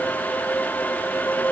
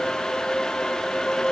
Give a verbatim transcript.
(no speech)